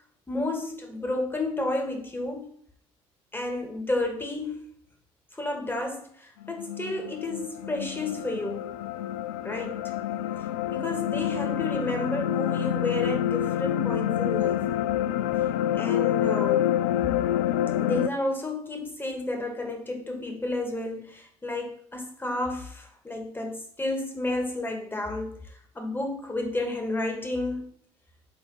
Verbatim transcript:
most broken toy with you and dirty, full of dust, but still it is precious for you, right? Because they help you remember who you were at different points in life. And um, these are also keepsakes that are connected to people as well, like a scarf, like that still smells like them, a book with their handwriting,